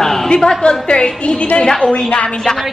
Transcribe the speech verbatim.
Di ba twelve thirty? Hindi na pinauwi namin lahat.